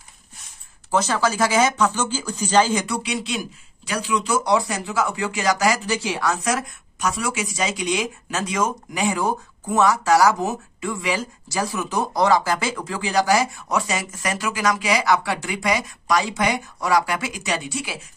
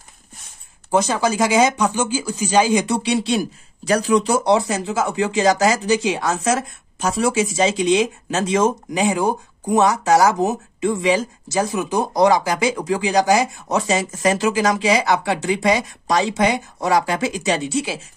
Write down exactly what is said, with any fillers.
Question आपका लिखा गया है फसलों की सिंचाई हेतु किन किन जल स्रोतों और संयंत्रों का उपयोग किया जाता है। तो देखिए आंसर फसलों के सिंचाई के लिए नदियों, नहरों, कुआं, तालाबों, ट्यूबवेल, जल स्रोतों और आपका यहाँ पे उपयोग किया जाता है। और संयंत्रों के नाम क्या है, आपका ड्रिप है, पाइप है और आपका यहाँ पे इत्यादि। ठीक है,